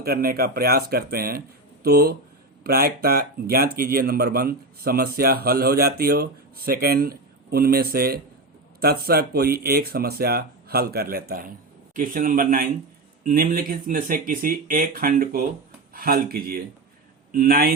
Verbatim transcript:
करने का प्रयास करते हैं तो प्रायिकता ज्ञात कीजिए। नंबर वन, समस्या हल हो जाती हो। सेकंड, उनमें से तत्सम कोई एक समस्या हल कर लेता है। क्वेश्चन नंबर नाइन, निम्नलिखित में से किसी एक खंड को हल कीजिए। नाइन